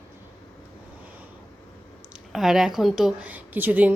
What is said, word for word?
আর এখন তো কিছুদিন